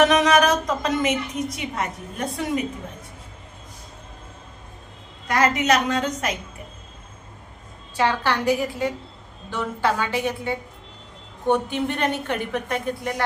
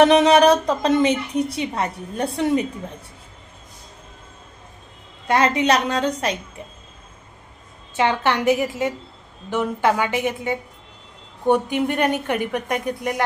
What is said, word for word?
बनवणार आहोत आपण मेथीची भाजी, लसूण मेथी भाजी. त्यासाठी लागणारं साहित्य: चार कांदे घेतलेत, दोन टमाटे घेतलेत, कोथिंबीर आणि कढीपत्ता घेतलेला